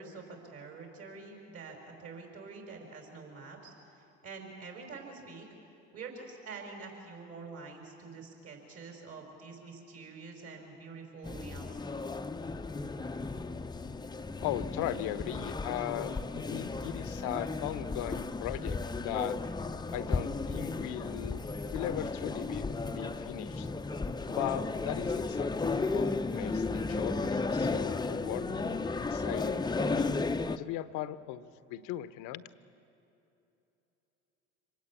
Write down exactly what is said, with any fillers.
of a territory that a territory that has no maps. And every time we speak, we are just adding a few more lines to the sketches of this mysterious and beautiful realm. Oh, totally agree. Uh, it is an ongoing project that I don't think will, will ever truly be, be finished. But that is exactly what makes the job worth exciting. To be a part of V two, you know?